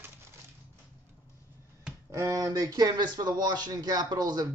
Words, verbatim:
And a canvas for the Washington Capitals of